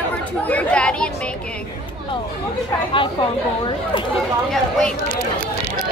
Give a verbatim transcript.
Number two, your daddy and making. Oh, iPhone board. Yeah, wait.